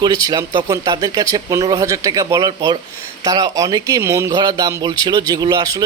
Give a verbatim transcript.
করেছিলাম তখন তাদের কাছে পনেরো হাজার টাকা বলার পর তারা অনেকেই মন গড়া দাম বলছিল, যেগুলো আসলে